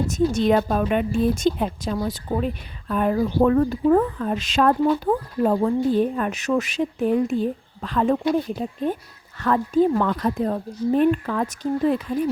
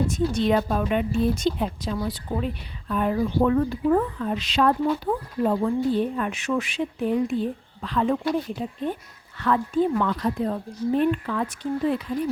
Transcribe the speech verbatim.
দিয়েছি, জিরা পাউডার দিয়েছি এক চামচ করে, আর হলুদ গুঁড়ো আর স্বাদ মতো লবণ দিয়ে আর সর্ষের তেল দিয়ে ভালো করে এটাকে হাত দিয়ে মাখাতে হবে। মেন কাজ কিন্তু এখানে